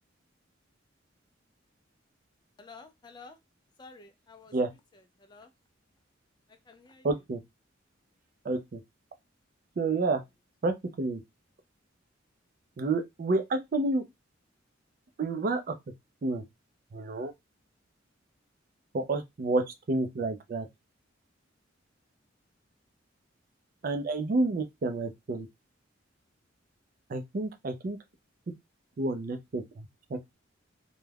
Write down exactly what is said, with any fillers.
Hello, hello. Sorry, I was Yeah. muted. Hello, I can hear you. Okay. Okay. So yeah, practically, we, we actually we were opportune, you know, for us to watch things like that, and I do miss them actually. I think I think keep go on Netflix and check